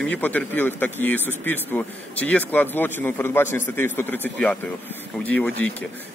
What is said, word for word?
Сім'ї потерпілих, так і суспільству, чи є склад злочину, передбачений статтею сто тридцять п'ятою в дії водійки.